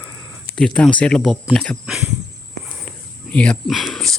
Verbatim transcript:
ติดตั้งเซตระบบนะครับนี่ครับ